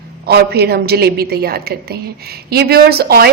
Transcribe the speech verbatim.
और फिर हम जलेबी तैयार करते हैं। ये व्यूअर्स ऑयल